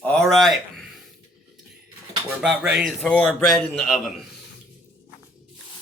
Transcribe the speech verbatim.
All right, we're about ready to throw our bread in the oven.